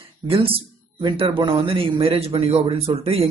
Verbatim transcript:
kills winter போனை வந்து நீங்க மேரேஜ் பண்ணிக்கோ அப்படின்னு சொல்லிட்டு